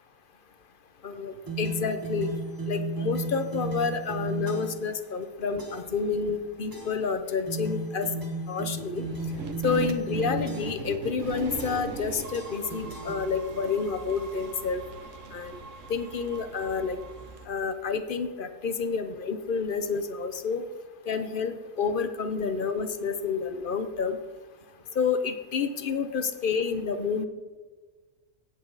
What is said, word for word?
Um, exactly. Like most of our uh, nervousness come from assuming people are judging us harshly. So in reality, everyone's uh, just uh, busy uh, like worrying about themselves and thinking uh, like uh, I think practicing a mindfulness is also can help overcome the nervousness in the long term. So it teach you to stay in the moment